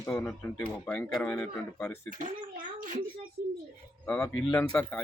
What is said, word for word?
ఉన్నటువంటి ఒక భయంకరమైనటువంటి పరిస్థితి. దాదాపు ఇల్లంతా